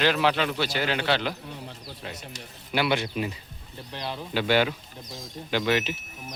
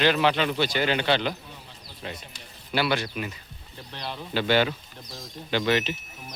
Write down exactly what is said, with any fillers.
Rate మాట్లాడుకోవచ్చా రెండు కార్డులు? Right. Number చెప్పండి. డెబ్బై ఆరు డెబ్బై ఆరు డెబ్బై ఒకటి డెబ్బై ఒకటి